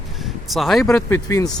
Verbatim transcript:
It's a hybrid between